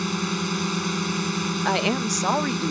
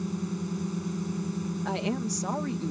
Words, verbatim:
I am sorry